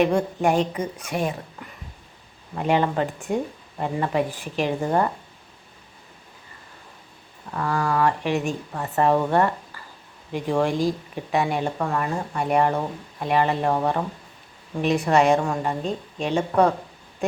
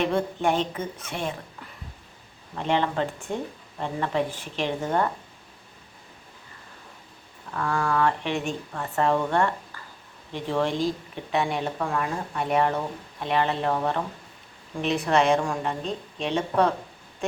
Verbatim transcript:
Like share. Malayalam പഠിച്ച് വരുന്ന പരീക്ഷയ്ക്ക് എഴുതുക, എഴുതി പാസ്സാവുക. ഒരു ജോലി കിട്ടാൻ എളുപ്പമാണ്. മലയാളവും മലയാളം ലോവറും ഇംഗ്ലീഷ് ഹയറും ഉണ്ടെങ്കിൽ എളുപ്പത്തിൽ